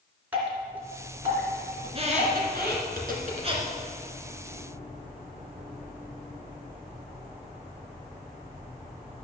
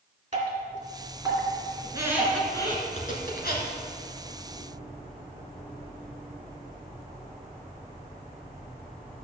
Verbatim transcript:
(no speech)